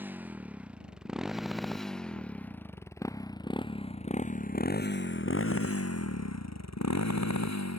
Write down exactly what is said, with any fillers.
(no speech)